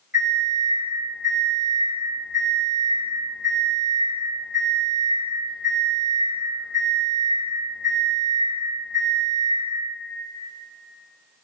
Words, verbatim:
(no speech)